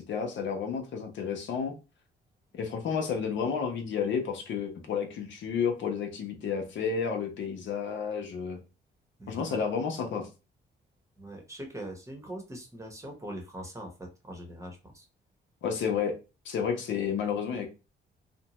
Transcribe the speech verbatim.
cetera. Ça a l'air vraiment très intéressant et franchement, moi, ça me donne vraiment l'envie d'y aller parce que pour la culture, pour les activités à faire, le paysage, heu, franchement, ça a Mhm. l'air vraiment sympa. Ouais, je sais que c'est une grosse destination pour les Français, en fait, en général, je pense. Ouais, c'est vrai. C'est vrai que c'est malheureusement, il y a